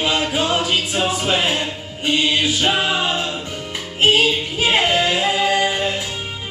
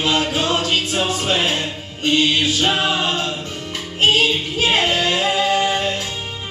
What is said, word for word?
łagodzi co złe i żal, i gniew.